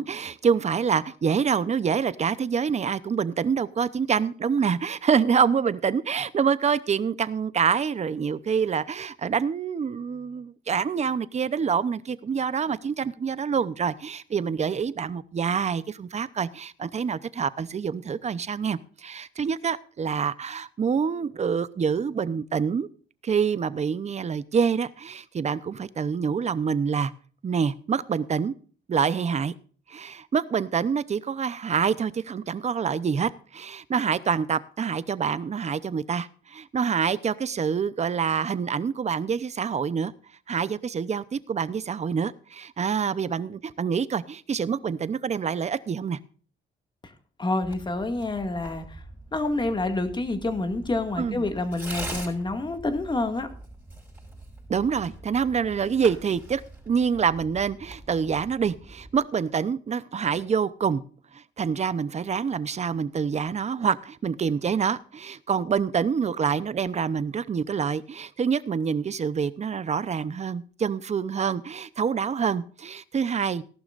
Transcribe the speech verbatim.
Chứ hông phải là dễ đâu, nếu dễ là cả thế giới này ai cũng bình tĩnh đâu có chiến tranh, đúng nè? Nó hông có bình tĩnh, nó mới có chuyện căng cãi, rồi nhiều khi là, ờ, đánh choảng nhau này kia, đánh lộn này kia cũng do đó mà chiến tranh cũng do đó luôn. Rồi, bây giờ mình gợi ý bạn một vài cái phương pháp coi, bạn thấy nào thích hợp bạn sử dụng thử coi làm sao nghen. Thứ nhất á là muốn được giữ bình tĩnh khi mà bị nghe lời chê đó, thì bạn cũng phải tự nhủ lòng mình là "Nè, mất bình tĩnh, lợi hay hại?" Mất bình tĩnh nó chỉ có cái hại thôi chứ không chẳng có cái lợi gì hết. Nó hại toàn tập, nó hại cho bạn, nó hại cho người ta, nó hại cho cái sự, gọi là, hình ảnh của bạn với cái xã hội nữa, hại cho cái sự giao tiếp của bạn với xã hội nữa. À, bây giờ bạn bạn nghĩ coi, cái sự mất bình tĩnh nó có đem lại lợi ích gì hông nè? Ờ, thiệt sự á nha là nó hông đem lại được cái gì cho mình hết trơn ngoài cái Ừm. việc là mình ngày càng mình nóng tính hơn á. Đúng rồi, thành hông đem lại lợi cái gì thì tất nhiên là mình nên từ giã nó đi, mất bình tĩnh nó hại vô cùng, thành ra mình phải ráng làm sao mình từ giã nó hoặc mình kiềm chế nó. Còn bình tĩnh ngược lại nó đem ra mình rất nhiều cái lợi. Thứ nhất mình nhìn cái sự việc nó rõ ràng hơn, chân phương hơn, thấu đáo hơn. Thứ hai